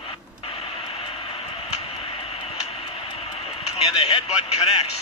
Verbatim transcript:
And the headbutt connects.